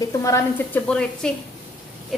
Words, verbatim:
Ito maraming sitsi-buretsi.